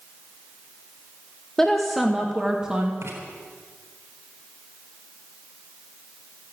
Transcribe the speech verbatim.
Let us sum up our plan.